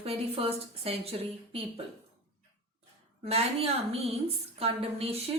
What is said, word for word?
twenty-first century people. Mania means condemnation